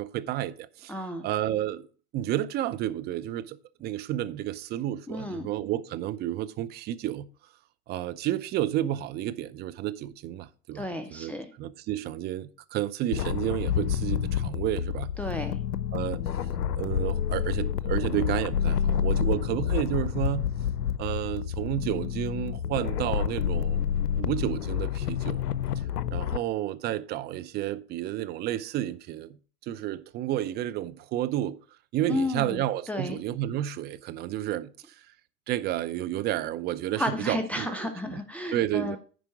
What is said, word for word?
会大一点。嗯。呃，你觉得这样对不对？就是这那个顺着你这个思路说，就是嗯。说我可能比如说从啤酒呃，其实啤酒最不好的一个点就是它的酒精嘛，对吧？对，就是是。可能刺激赏精可能刺激神经，也会刺激你的肠胃是吧？对。呃，呃，而而且而且对肝也不太好。我我可不可以就是说，呃，从酒精换到那种无酒精的啤酒，然后再找一些别的那种类似饮品，就是通过一个这种坡度因为你一下子让嗯，我从酒对。精换成水，可能就是这个有有点儿我觉得是跨得比较太大。对对对。嗯。